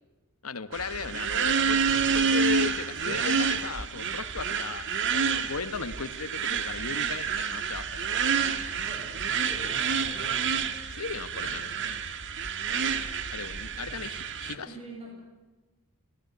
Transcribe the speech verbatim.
あ、でもこれあれだよね。一つっていうか、そのトラック枠がごえん玉にこいつ出てくるから有利じゃないって話は。強いのはこれね。あ、でもあれだね、東